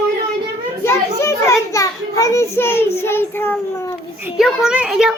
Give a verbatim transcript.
Ya bir şey söyleyeceğim. Hani şey şeytanlar bir şey. Yok onu yap.